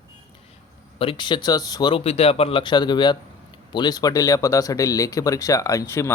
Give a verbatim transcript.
परीक्षेचं स्वरूप इथे आपण लक्षात घेऊयात. पोलीस पाटील या पदासाठी लेखी परीक्षा ऐंशी